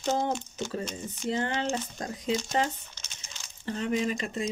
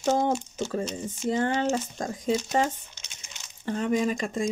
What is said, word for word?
tu credencial, las tarjetas. Ah, vean, acá trae